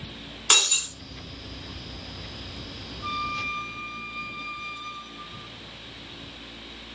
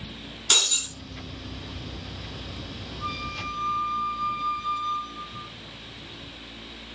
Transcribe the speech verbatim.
(no speech)